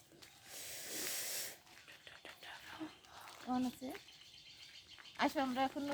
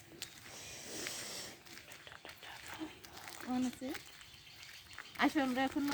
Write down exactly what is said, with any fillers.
কেমন আছে? আসো আমরা এখন